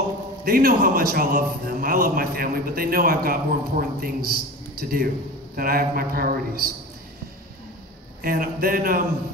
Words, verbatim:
They know how much I love them. I love my family, but they know I've got more important things to do, that I have my priorities. And then um,